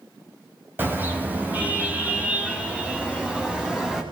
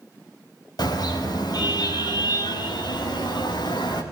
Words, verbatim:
(no speech)